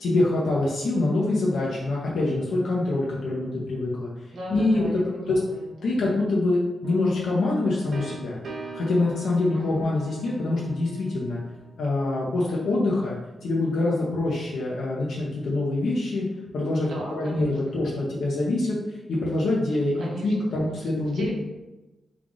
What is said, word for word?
тебе хватало сил на новые задачи, на, опять же, на свой контроль, к которому ты привыкла. И Да-да-да, вот это, то есть именно. ты как будто бы немножечко обманываешь саму себя, хотя на самом деле никакого обмана здесь нет, потому что действительно, а, после отдыха тебе будет гораздо проще, а, начинать какие-то новые вещи, продолжать Да, контролировать конечно. то, что от тебя зависит, и продолжать де идти к Конечно. тому светлому Где